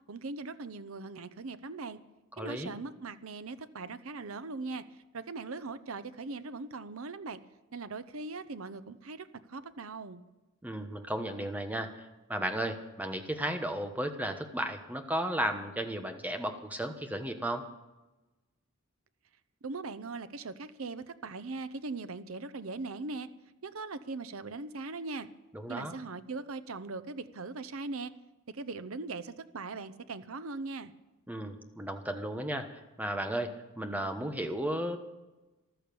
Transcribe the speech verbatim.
cũng khiến cho rất là nhiều người họ ngại khởi nghiệp lắm bạn. Cái Có nỗi sợ lý. mất mặt nè, nếu thất bại nó khá là lớn luôn nha. Rồi cái mạng lưới hỗ trợ cho khởi nghiệp nó vẫn còn mới lắm bạn, nên là đôi khi á, thì mọi người cũng thấy rất là khó bắt đầu. Ừm, mình công nhận điều này nha. Mà bạn ơi, bạn nghĩ cái thái độ với là thất bại nó có làm cho nhiều bạn trẻ bỏ cuộc sớm khi khởi nghiệp không? Đúng á bạn ơi, là cái sự khắt khe với thất bại ha, khiến cho nhiều bạn trẻ rất là dễ nản nè. Nhất á là khi mà sợ bị đánh giá đó nha. Đúng Khi mà xã đó. hội chưa có coi trọng được cái việc thử và sai nè, thì cái việc mà đứng dậy sau thất bại bạn sẽ càng khó hơn nha. Ừm, mình đồng tình luôn á nha. Mà bạn ơi, mình, ờ, muốn hiểu